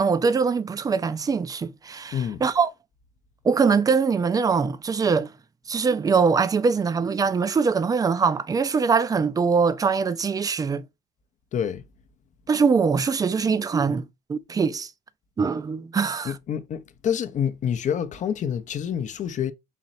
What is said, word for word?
我对这个东西不是特别感兴趣。嗯然后我可能跟你们那种就是就是有 I T 背景的还不一样，你们数学可能会很好嘛，因为数学它是很多专业的基石，对，但是我数学就是一团 piece。嗯嗯嗯嗯，但是你你学 accounting 呢，其实你数学